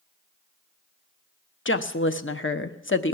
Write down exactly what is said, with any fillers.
"Just listen to her," said the